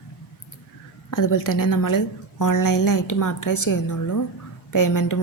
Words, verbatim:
അതുപോലെ തന്നെ നമ്മൾ ഓൺലൈനിലായിട്ട് മാത്രമേ ചെയ്യുന്നുള്ളൂ. പേയ്മെൻറ്റ്